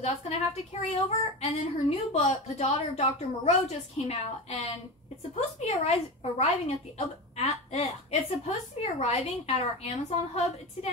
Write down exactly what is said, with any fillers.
That's gonna have to carry over. And then her new book, The Daughter of Doctor Moreau, just came out, and it's supposed to be arri arriving at the at, ugh. It's supposed to be arriving at our Amazon hub today.